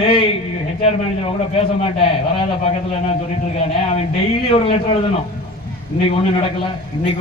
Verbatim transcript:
HR manager கூட பேச மாட்டேன், வராத பக்கத்துல என்ன சொல்லிட்டு இருக்கானே, அவன் டெய்லி ஒரு லெட்டர் எழுதணும். இன்னைக்கு ஒண்ணு நடக்கல, இன்னைக்கு